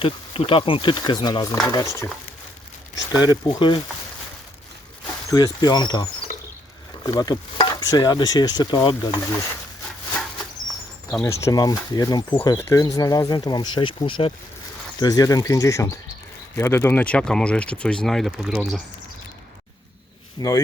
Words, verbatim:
ty, tu taką tytkę znalazłem, zobaczcie. Cztery puchy. Tu jest piąta. Chyba to przejadę się jeszcze to oddać gdzieś. Tam jeszcze mam jedną puchę w tym znalazłem, to mam sześć puszek. To jest jeden pięćdziesiąt. Jadę do Neciaka, może jeszcze coś znajdę po drodze. No i